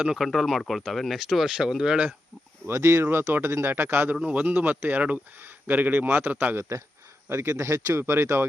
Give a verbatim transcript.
ಅದನ್ನು control ಮಾಡ್ಕೊಳ್ತವೆ. Next ವರ್ಷ ಒಂದು ವೇಳೆ ವಧಿ ಇರುವ ತೋಟದಿಂದ ಅಟ್ಯಾಕ್ ಆದ್ರೂ ಒಂದು ಮತ್ತು ಎರಡು ಗರಿಗಳಿಗೆ ಮಾತ್ರ ತಾಗುತ್ತೆ, ಅದಕ್ಕಿಂತ ಹೆಚ್ಚು ವಿಪರೀತವಾಗಿ